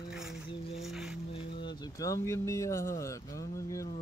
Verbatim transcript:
Come give me a hug. I'm gonna get